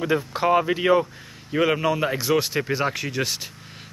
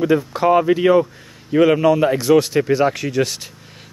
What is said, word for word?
with the car video, you will have known that exhaust tip is actually just